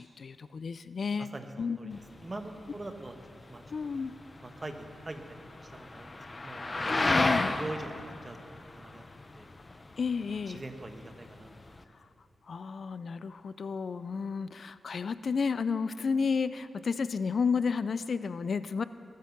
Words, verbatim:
というとこですね。まさにそうん。の通りです。今のところだと、ちょっと、まあ、ちょっと、うん。まあ、会議会議みたいなことしたことあるんですけども、ええええ。必要以上になっちゃうところがあって、えちょっと自えええ。然とは言い難いかなと思ってます。ああ、なるほど。うん。会話ってね、あの、普通に私たち日本語で話していてもね、つま